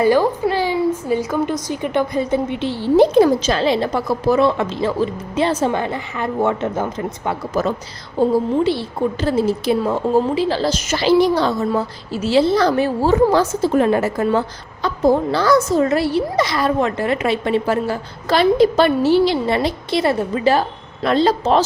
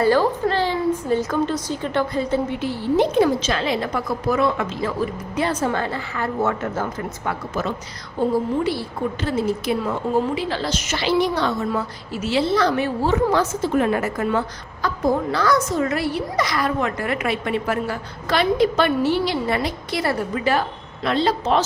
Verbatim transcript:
Hello friends, welcome to secret of health and beauty. இன்றைக்கி நம்ம சேனலில் என்ன பார்க்க போகிறோம் அப்படின்னா, ஒரு வித்தியாசமான ஹேர் வாட்டர் தான் ஃப்ரெண்ட்ஸ் பார்க்க போகிறோம். உங்கள் முடி கொட்டுறது நிற்கணுமா, உங்கள் முடி நல்லா ஷைனிங் ஆகணுமா, இது எல்லாமே ஒரு மாதத்துக்குள்ளே நடக்கணுமா, அப்போது நான் சொல்கிற இந்த ஹேர் வாட்டரை ட்ரை பண்ணி பாருங்கள். கண்டிப்பாக நீங்கள் நினைக்கிறத விட நல்ல பாசிட்டிவ்